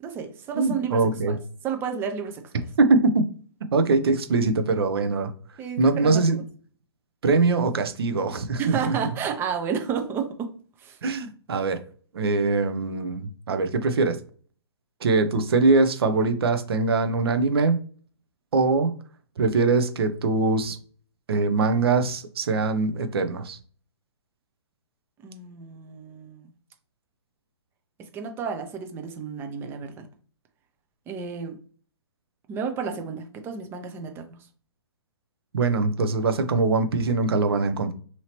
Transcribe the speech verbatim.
No sé, solo son libros Ok. sexuales. Solo puedes leer libros sexuales. Ok, qué explícito, pero bueno. Sí, No, pero no sé no te si gusta. premio o castigo. Ah, bueno. A ver, em, a ver, ¿qué prefieres? ¿Que tus series favoritas tengan un anime o prefieres que tus eh, mangas sean eternos? Mm, es que no todas las series merecen un anime, la verdad. Eh, Me voy por la segunda, que todos mis mangas sean eternos. Bueno, entonces va a ser como One Piece y nunca lo van a encon-